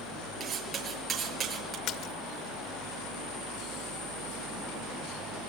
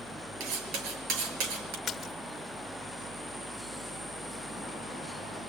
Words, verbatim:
(no speech)